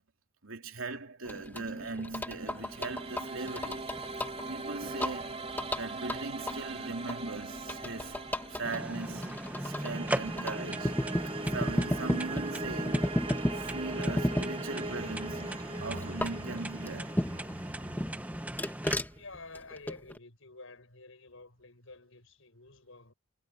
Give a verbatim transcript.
which helped the, the and sla- which helped the slavery. People say that building still remembers his sadness, strength, and courage. Some some even say feel a spiritual presence of Lincoln there. Yeah, I, I agree with you. And hearing about Lincoln gives me goosebumps.